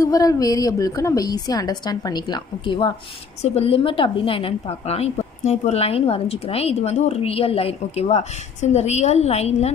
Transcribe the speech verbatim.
several வேரியபிளுக்கு நம்ம ஈஸியாக understand பண்ணிக்கலாம் ஓகேவா. ஸோ இப்போ லிமிட் அப்படின்னா என்னென்னு பார்க்கலாம். இப்போ நான் இப்போ ஒரு லைன் வரைஞ்சிக்கிறேன். இது வந்து ஒரு ரியல் லைன் ஓகேவா. ஸோ இந்த ரியல் லைனில்